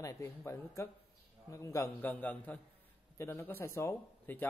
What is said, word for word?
cái này thì không phải nước cất, nó cũng gần gần gần thôi, cho nên nó có sai số thì cho